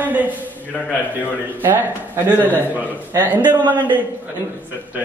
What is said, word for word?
എന്റെ റൂം അങ്ങനെ